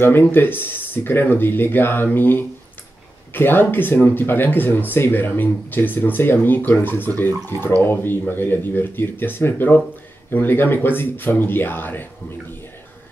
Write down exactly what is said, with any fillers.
Veramente si creano dei legami che anche se non ti parli, anche se non sei veramente, cioè se non sei amico, nel senso che ti trovi magari a divertirti assieme, però è un legame quasi familiare, come dire.